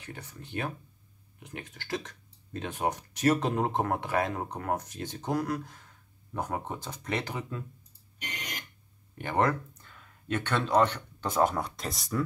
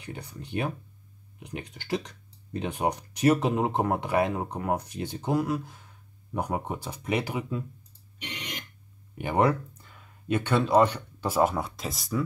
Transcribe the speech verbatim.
wieder von hier das nächste Stück, wieder so auf circa null Komma drei, null Komma vier Sekunden. Nochmal kurz auf Play drücken. Jawohl. Ihr könnt euch das auch noch testen.